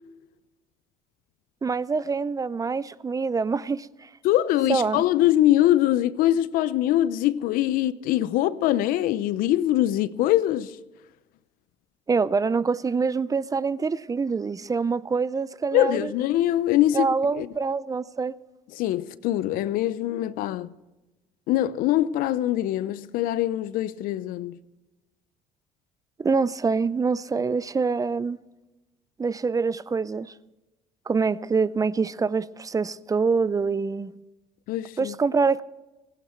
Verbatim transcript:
Mais a renda, mais comida, mais Tudo, e sei lá. escola dos miúdos, e coisas para os miúdos, e, co- e, e roupa, né? E livros e coisas. Eu agora não consigo mesmo pensar em ter filhos. Isso é uma coisa, se Meu calhar, Deus, nem eu, eu nem sei. a longo prazo, não sei. Sim, futuro, é mesmo, epá. Não, longo prazo não diria, mas se calhar em uns dois, três anos. Não sei, não sei. Deixa, deixa ver as coisas. Como é que, como é que isto corre este processo todo e Pois depois sim. de comprar a